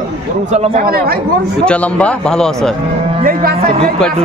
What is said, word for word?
উঁচা লম্বা ভালো আছে।